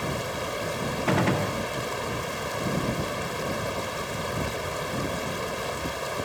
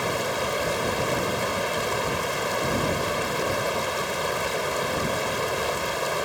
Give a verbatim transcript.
(no speech)